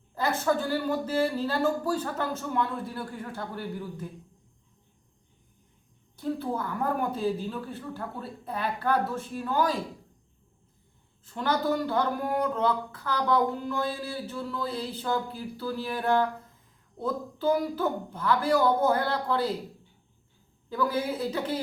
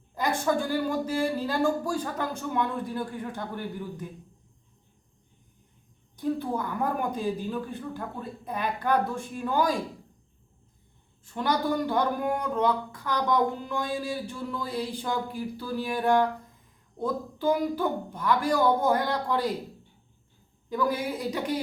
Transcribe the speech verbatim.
একশো জনের মধ্যে নিরানব্বই শতাংশ মানুষ দীনকৃষ্ণ ঠাকুরের বিরুদ্ধে। কিন্তু আমার মতে দীনকৃষ্ণ ঠাকুর একাদোষী নয়। সনাতন ধর্ম রক্ষা বা উন্নয়নের জন্য এইসব কীর্তনীয়রা অত্যন্তভাবে অবহেলা করে এবং এটাকে